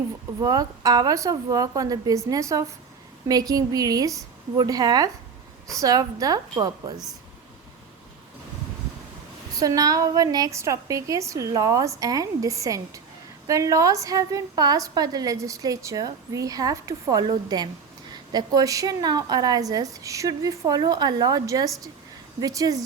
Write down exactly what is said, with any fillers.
work hours of work on the business of making bidis would have served the purpose. So now our next topic is laws and dissent. When laws have been passed by the legislature, we have to follow them. The question now arises, should we follow a law just which is